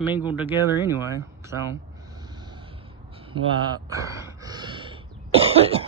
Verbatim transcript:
mingled together anyway, so, uh,